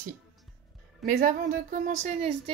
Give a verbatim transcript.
Si. Mais avant de commencer, n'hésitez